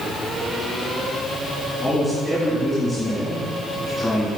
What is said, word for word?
Almost every businessman is trying to